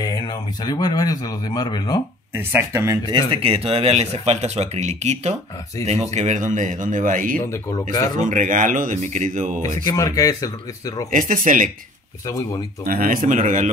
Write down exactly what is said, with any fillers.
Bueno, me salió bueno, varios de los de Marvel, ¿no? Exactamente, este, este que todavía le hace falta su acriliquito. Ah, sí, Tengo sí, que sí. ver dónde, dónde va a ir. Dónde colocarlo. Este fue un regalo de mi querido... ¿Este, este qué marca es el, este rojo? Este es Select. Está muy bonito. Ajá, muy este bonito. Me lo regaló